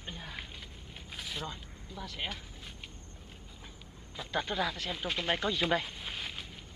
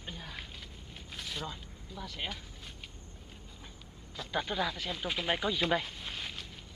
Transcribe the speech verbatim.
Rồi, chúng ta sẽ đặt đặt nó ra xem trong trong đây có gì trong đây.